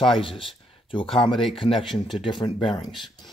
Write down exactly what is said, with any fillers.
sizes to accommodate connection to different bearings.